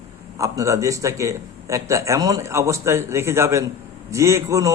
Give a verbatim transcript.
আপনারা দেশটাকে একটা এমন অবস্থায় রেখে যাবেন যে কোনো